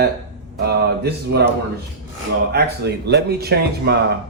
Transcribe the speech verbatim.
Uh, this is what I wanted to, well, actually, let me change my